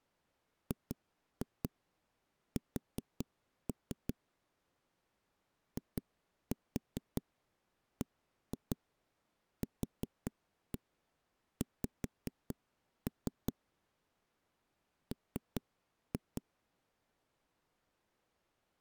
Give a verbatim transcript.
(no speech)